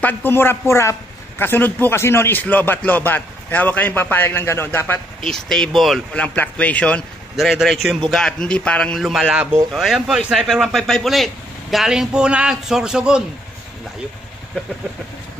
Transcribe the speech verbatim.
Pag kumurap-kurap, kasunod po kasi noon is lobat-lobat. Kaya huwag kayong papayag ng gano'n. Dapat stable. Walang fluctuation. Dire-diretso yung buga at hindi parang lumalabo. So ayan po, Sniper one fifty-five ulit. Galing po na Sorsogon. Layo.